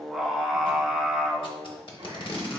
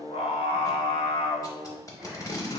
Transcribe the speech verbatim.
(no speech)